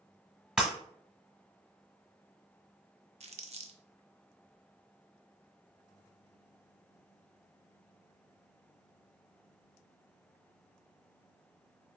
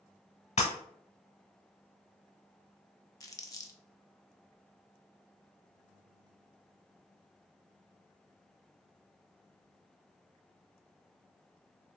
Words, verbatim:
(no speech)